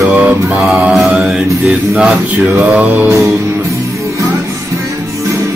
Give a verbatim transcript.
Your mind is not your own.